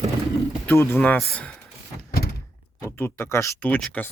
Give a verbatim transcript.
Тут в нас отут така штучка